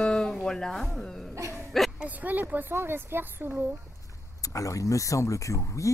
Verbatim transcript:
Euh, voilà. Euh... Est-ce que les poissons respirent sous l'eau? Alors il me semble que oui.